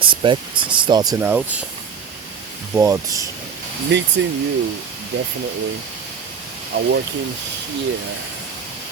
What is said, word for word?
expect starting out, but meeting you definitely, and working here